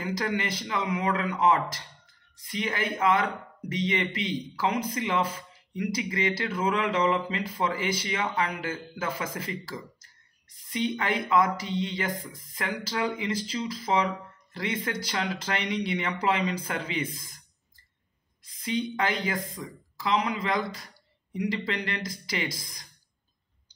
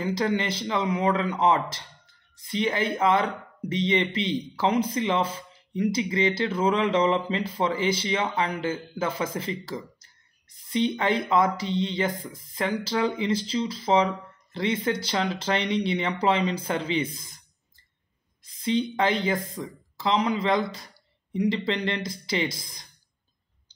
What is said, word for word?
International Modern Art, C I R D A P, Council of Integrated Rural Development for Asia and the Pacific, C I R T E S, Central Institute for Research and Training in Employment Service, C I S, Commonwealth Independent States.